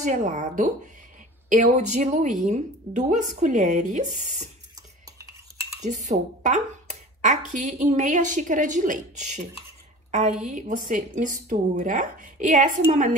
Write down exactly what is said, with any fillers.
gelado, eu diluí duas colheres de sopa aqui em meia xícara de leite. Aí, você mistura, e essa é uma maneira